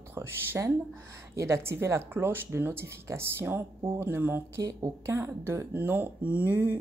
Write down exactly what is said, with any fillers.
notre chaîne et d'activer la cloche de notification pour ne manquer aucun de nos numéros.